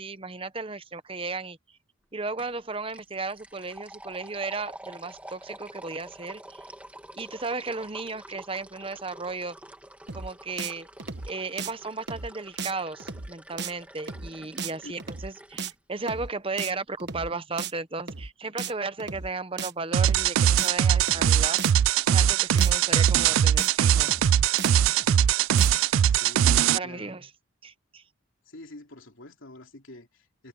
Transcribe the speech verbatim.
imagínate los extremos que llegan. Y, y luego cuando fueron a investigar a su colegio, su colegio era el más tóxico que podía ser. Y tú sabes que los niños que están en pleno desarrollo, como que eh, son bastante delicados mentalmente y, y así, entonces eso es algo que puede llegar a preocupar bastante. Entonces siempre asegurarse de que tengan buenos valores y de que no se vayan a descarrilar, tanto que sí me gustaría como tener hijos para mis hijos. Sí, sí, por supuesto. Ahora sí que